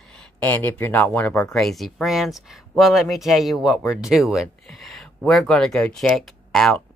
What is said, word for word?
And if you're not one of our crazy friends, well, let me tell you what we're doing. We're going to go check out